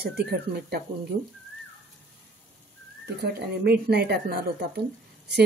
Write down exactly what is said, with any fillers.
तिखट मीठ टाकून घेऊ. तिखट आणि मीठ नाही टाकणार आहोत आपण.